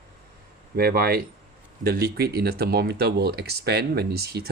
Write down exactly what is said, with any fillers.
whereby the liquid in the thermometer will expand when it's heated